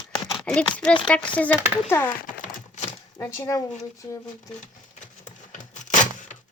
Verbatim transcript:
Аліекспрес так все закутала, наче на вулицю йти.